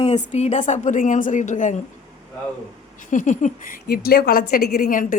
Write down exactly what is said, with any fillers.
ஸ்பீடாக சாப்பிட்றீங்கன்னு சொல்லிட்டு இருக்காங்க. இட்லியே குழச்சி அடிக்கிறீங்கன்ட்டு.